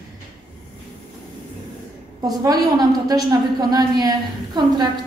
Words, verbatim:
Pozwoliło nam to też na wykonanie kontraktu